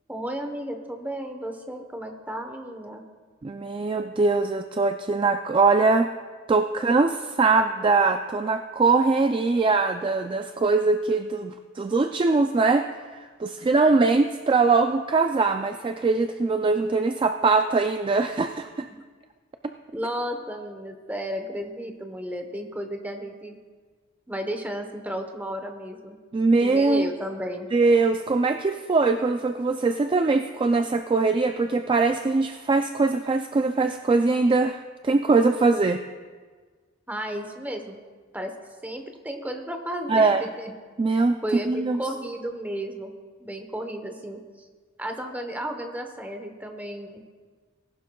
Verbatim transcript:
Oi, amiga, tô bem. E você, como é que tá, menina? Meu Deus, eu tô aqui na. Olha, tô cansada, tô na correria da- das coisas aqui do- dos últimos, né? Dos finalmente pra logo casar. Mas você acredita que meu noivo não tem nem sapato ainda? Nossa, menina, sério, acredito, mulher. Tem coisa que a gente vai deixando assim pra última hora mesmo. Que nem eu Meu também. Deus, como é que foi quando foi com você? Você também ficou nessa correria? Porque parece que a gente faz coisa, faz coisa, faz coisa e ainda tem coisa a fazer. Ah, isso mesmo. Parece que sempre tem coisa pra fazer. É, meu Foi é bem Deus. corrido mesmo, bem corrido assim. As organi a organização, a gente também.